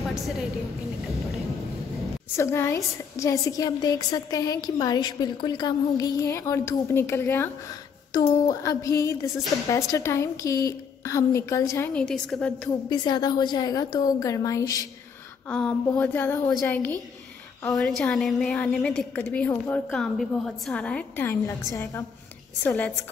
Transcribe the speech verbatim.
फट से रेडी होके निकल पड़े। सो so गाइस, जैसे कि आप देख सकते हैं कि बारिश बिल्कुल कम हो गई है और धूप निकल गया, तो अभी this is the best time कि हम निकल जाएं, नहीं तो इसके बाद धूप भी ज़्यादा हो जाएगा तो गर्माइश बहुत ज़्यादा हो जाएगी और जाने में आने में दिक्कत भी होगा और काम भी बहुत सारा है, टाइम लग जाएगा। So let's go.